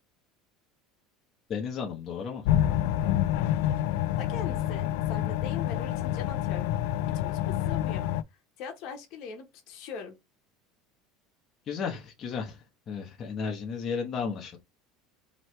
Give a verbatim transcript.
Deniz Hanım doğru mu? Ta kendisi. Sahnedeyim ve rol için can atıyorum. İçim içime sığmıyor. Tiyatro aşkıyla yanıp tutuşuyorum. Güzel, güzel. Ee, enerjiniz yerinde anlaşıldı.